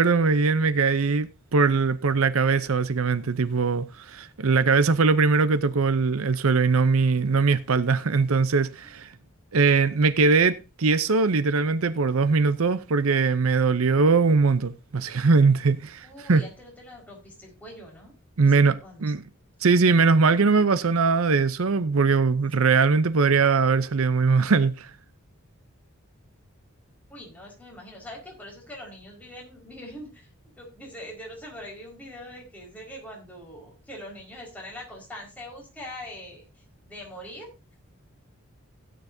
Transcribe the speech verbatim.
recuerdo muy bien, me caí por, por la cabeza, básicamente. Tipo, la cabeza fue lo primero que tocó el, el suelo y no mi, no mi espalda. Entonces, eh, me quedé tieso literalmente por dos minutos porque me dolió un montón, básicamente. Uy, ya te, te lo rompiste el cuello, ¿no? Menos, Sí, mm, once. sí, sí, menos mal que no me pasó nada de eso porque realmente podría haber salido muy mal. Uy, no, es que me imagino. ¿Sabes qué? Por eso es que los niños viven, viven, dice, yo no sé, por ahí vi un video de que dice que cuando, que los niños están en la constante búsqueda de, de morir,